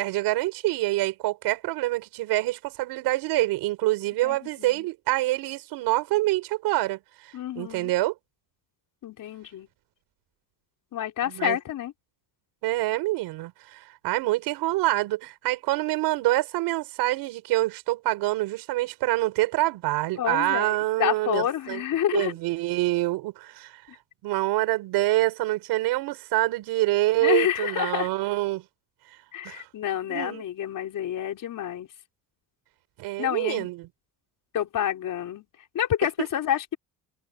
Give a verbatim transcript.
perde a garantia. E aí, qualquer problema que tiver é responsabilidade dele. Inclusive, eu avisei Entendi. a ele isso novamente agora. Uhum. Entendeu? Entendi. Vai tá Mas certa, né? é, menina. Ai, muito enrolado. Aí, quando me mandou essa mensagem de que eu estou pagando justamente para não ter trabalho. Pois é, Ah, meu desaforo. sangue ferveu. Uma hora dessa, não tinha nem almoçado direito, não. Não, né, Hum, amiga? Mas aí é demais. É, Não, e aí, menina. tô pagando. Não, porque as pessoas acham que